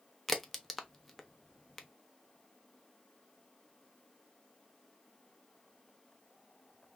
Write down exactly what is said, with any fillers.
(no speech)